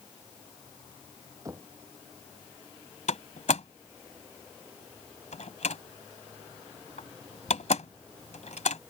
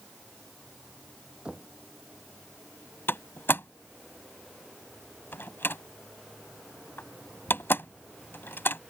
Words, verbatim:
(no speech)